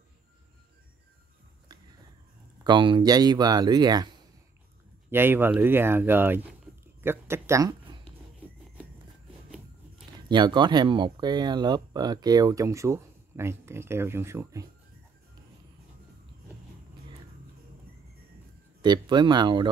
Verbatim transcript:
Còn dây và lưỡi gà, dây và lưỡi gà G rất chắc chắn. Nhờ có thêm một cái lớp keo trong suốt đây, cái keo trong suốt này, tiệp với màu